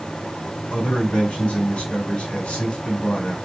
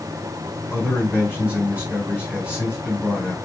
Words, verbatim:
Other inventions and discoveries have since been brought out.